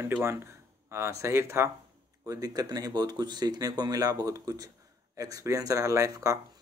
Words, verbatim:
Twenty one सही था, कोई दिक्कत नहीं, बहुत कुछ सीखने को मिला, बहुत कुछ एक्सपीरियंस रहा लाइफ का।